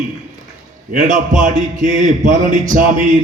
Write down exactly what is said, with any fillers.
Edappadi K Palaniswami